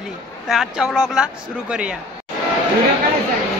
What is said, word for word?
तर आजच्या व्लॉगला सुरू करूया. व्हिडिओ काढायचा